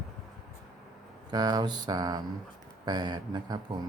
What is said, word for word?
เก้าสามแปดนะครับผม